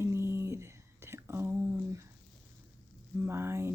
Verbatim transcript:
I need to own my